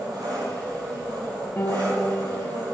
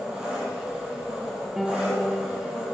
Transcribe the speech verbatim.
(no speech)